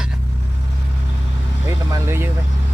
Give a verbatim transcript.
เฮ้ยน้ำมันเหลือเยอะไหม